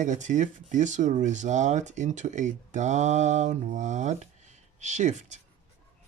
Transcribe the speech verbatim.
negative, this will result into a downward shift.